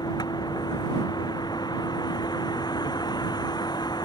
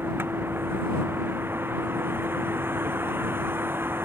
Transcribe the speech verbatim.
(no speech)